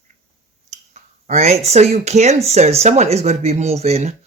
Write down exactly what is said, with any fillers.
All right, so you Cancer, someone is going to be moving